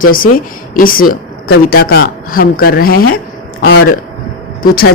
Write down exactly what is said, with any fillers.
जैसे इस कविता का हम कर रहे हैं। और पूछा